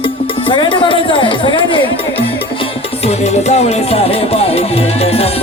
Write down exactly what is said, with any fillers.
सगळ्यांनी म्हणायचं आहे, सगळ्यांनी. सुनील जावळे साहेब आहेत.